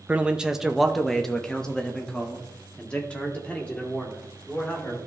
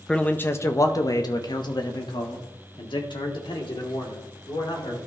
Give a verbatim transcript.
Colonel Winchester walked away to a council that had been called, and Dick turned to Pennington and Warner, who were not hurt,